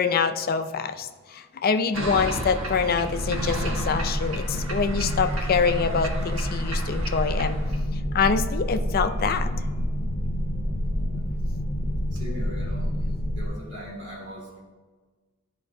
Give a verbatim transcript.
burn out so fast. I read once that burnout isn't just exhaustion, it's when you stop caring about things you used to enjoy. And honestly, I felt that. Same here, you know. There was a time I was